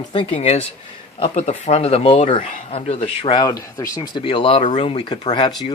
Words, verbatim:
I'm thinking is up at the front of the motor under the shroud there seems to be a lot of room we could perhaps use